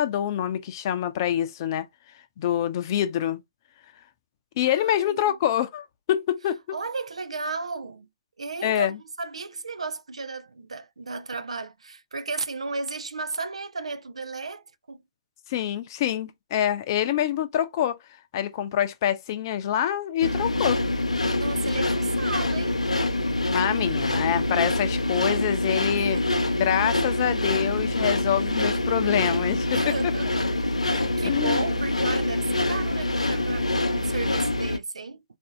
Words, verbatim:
ou o nome que chama pra isso, né? Do, do vidro. E ele mesmo trocou. Olha que legal! Eita, É. eu não sabia que esse negócio podia dar, dar- dar trabalho. Porque assim, não existe maçaneta, né? É tudo elétrico. Sim, sim. É, ele mesmo trocou. Aí ele comprou as pecinhas lá e trocou. Nossa, ele é fuçado, hein? Ah, menina, é, para essas coisas ele, graças a Deus, resolve os meus problemas. Que bom, porque olha, deve ser caro, né? Pra pra um serviço desse, hein?